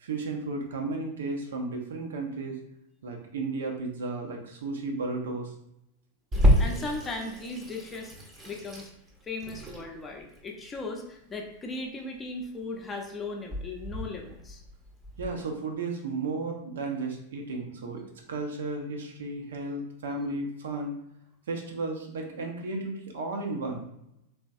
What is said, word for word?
fusion food combining tastes from different countries like India pizza, like sushi burritos. And sometimes these dishes become famous worldwide. It shows that creativity in food has low lim- no limits. Yeah, so food is more than just eating. So it's culture, history, health, family, fun, festivals, like and creativity all in one.